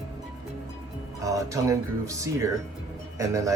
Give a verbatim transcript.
uh, tongue and groove cedar, and then I